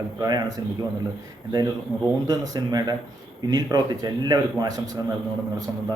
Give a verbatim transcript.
അഭിപ്രായമാണ് സിനിമയ്ക്ക് വന്നുള്ളത്. എന്തായാലും റോന്ത് എന്ന സിനിമയുടെ പിന്നിൽ പ്രവർത്തിച്ച എല്ലാവർക്കും ആശംസകൾ നൽകുന്നതുകൊണ്ട് നിങ്ങളുടെ സ്വന്തം